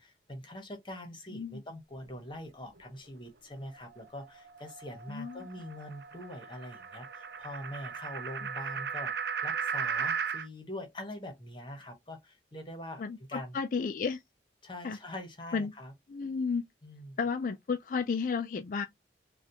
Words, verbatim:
เป็นข้าราชการสอิ ืไม่ม ต้องกลัวโดนไล่ออกทั้งชีวิต ใช่ไหมครับ แล้วก็เกษียณอืมาก็ม มีเงินด้วย อะไรอย่างเงี้ย พ่อแม่เข้าโรงบาลก็รักษาฟรีด้วย อะไรแบบเนี้ยอะครับ ก็เรียกได้ว่าเหมือนพเป็นกูดการ ข้อดี ใช่ ค่ะ ๆ ใช่เหมือน ครับ อืม อืม แปลว่าเหมือนพูดข้อดีให้เราเห็นว่า